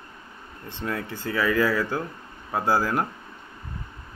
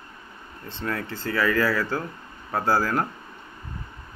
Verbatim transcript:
इसमें किसी का आइडिया है तो बता देना।